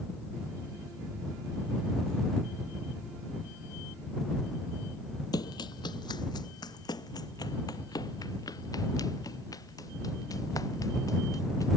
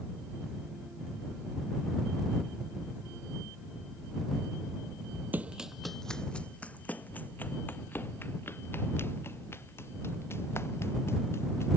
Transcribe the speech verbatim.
(no speech)